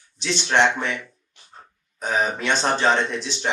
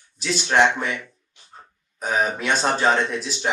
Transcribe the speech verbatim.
जिस ट्रैक में मियाँ साहब जा रहे थे, जिस ट्रैक